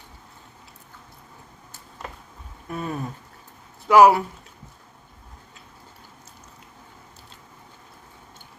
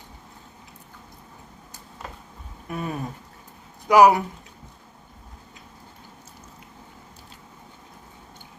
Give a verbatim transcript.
Mm. So